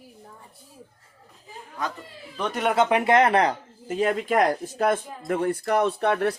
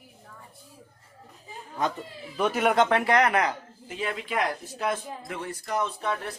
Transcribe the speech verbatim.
हाँ तो दो तीन लड़का पहन के आया ना, तो ये अभी क्या है इसका, देखो इसका उसका ड्रेस